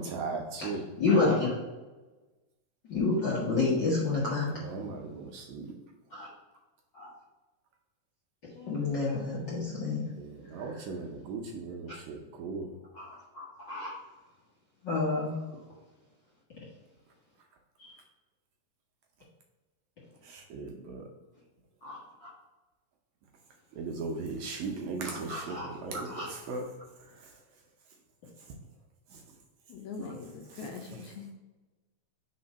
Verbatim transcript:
Tired too. You up? You up late? It's one o'clock. I'm about to go to sleep. You never up this late. I was feeling the Gucci ring and shit cool. Uh. Shit, but niggas over here shooting niggas and shit. Like, what the fuck? Them niggas is passion shit.